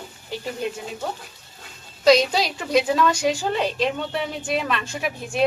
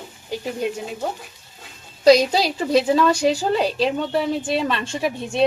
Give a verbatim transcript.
একটু ভেজে নিব। তো এই তো একটু ভেজে নেওয়া শেষ হলে এর মধ্যে আমি যে মাংসটা ভিজিয়ে